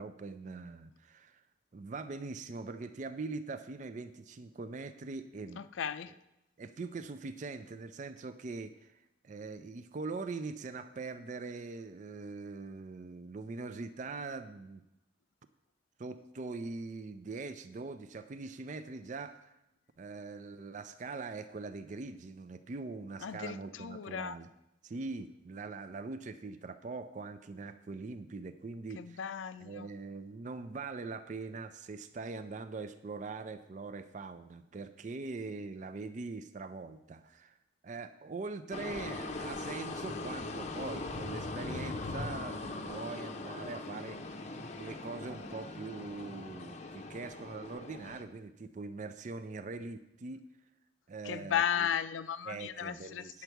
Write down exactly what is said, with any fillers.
Open eh, va benissimo perché ti abilita fino ai venticinque metri e Ok. è più che sufficiente, nel senso che eh, i colori iniziano a perdere eh, luminosità sotto i dieci, dodici, a quindici metri già eh, la scala è quella dei grigi, non è più una scala molto Addirittura. naturale. Sì, la, la- la luce filtra poco anche in acque limpide, Che quindi bello. eh, non vale la pena se stai andando a esplorare flora e fauna perché la vedi stravolta. Eh, oltre ha senso quando poi con l'esperienza puoi andare a fare le cose un po' più che, che escono dall'ordinario, quindi tipo immersioni in relitti, Che eh, bello, mamma mia, che, deve che è essere bellissimo.